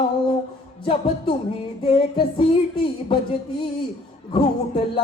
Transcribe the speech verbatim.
जब तुम्हें देख सीटी बजती घूट